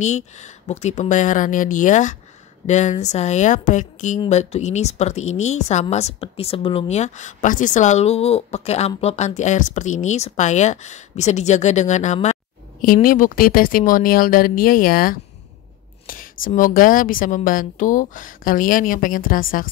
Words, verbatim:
bukti pembayarannya dia, dan saya packing batu ini seperti ini sama seperti sebelumnya. Pasti selalu pakai amplop anti air seperti ini supaya bisa dijaga dengan aman. Ini bukti testimonial dari dia ya. Semoga bisa membantu kalian yang pengen transaksi.